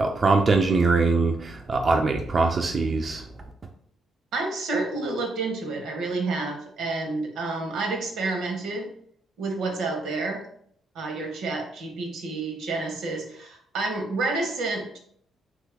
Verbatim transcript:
about prompt engineering, uh, automating processes? I've certainly looked into it, I really have, and, um, I've experimented with what's out there, uh, your Chat G P T, Genesis. I'm reticent